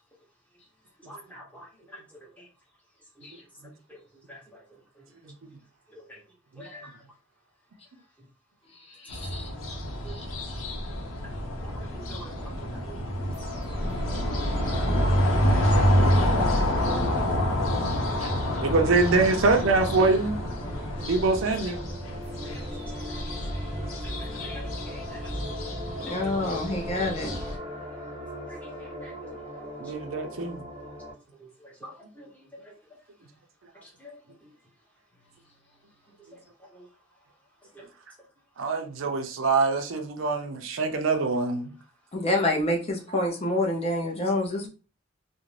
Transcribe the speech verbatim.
We're gonna take Daniel's touchdown for you. Deebo Samuel. Oh, he got it. Needed that too. I like Joey Slide. Let's see if you're going to shank another one. That might make his points more than Daniel Jones. This